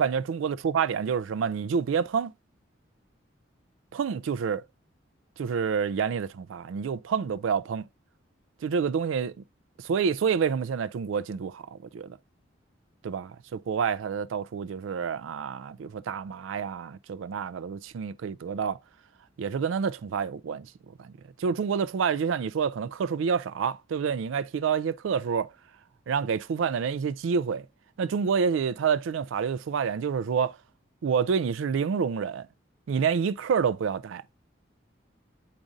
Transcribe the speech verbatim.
感觉中国的出发点就是什么，你就别碰，碰就是就是严厉的惩罚，你就碰都不要碰，就这个东西，所以所以为什么现在中国进度好，我觉得。对吧？是国外它的到处就是啊，比如说大麻呀，这个那个的都轻易可以得到，也是跟它的惩罚有关系。我感觉就是中国的出发点，就像你说的，可能克数比较少，对不对？你应该提高一些克数，让给触犯的人一些机会。那中国也许它的制定法律的出发点就是说，我对你是零容忍，你连一克都不要带。